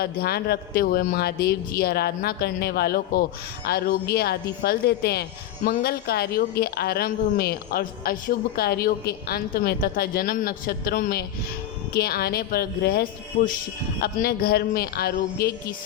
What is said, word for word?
ध्यान रखते हुए महादेव जी आराधना करने वालों को आरोग्य आदि फल देते हैं। मंगल कार्यों के आरंभ में और अशुभ कार्यों के अंत में तथा जन्म नक्षत्रों में के आने पर गृहस्थ पुरुष अपने घर में आरोग्य की